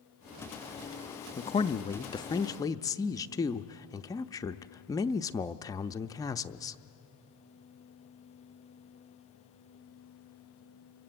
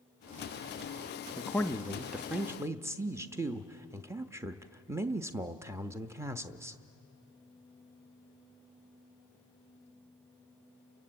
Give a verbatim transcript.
Accordingly, the French laid siege to and captured many small towns and castles.